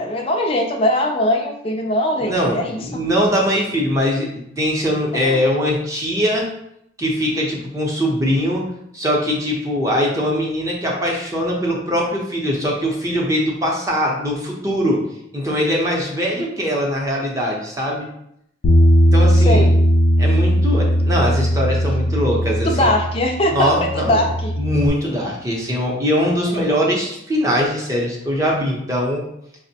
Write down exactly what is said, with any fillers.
É nojento, né? A mãe e o filho. Não, gente, é Não, isso. não da mãe e filho, mas tem seu, é, uma tia que fica, tipo, com um sobrinho, só que, tipo, aí tem uma menina que apaixona pelo próprio filho, só que o filho veio do passado, do futuro. Então ele é mais velho que ela na realidade, sabe? Então, Sei. assim, é muito. Não, as histórias são muito loucas, Muito assim. dark. Nó- Muito Não, dark. muito dark. Assim, é um- e é um dos melhores finais de séries que eu já vi. Então.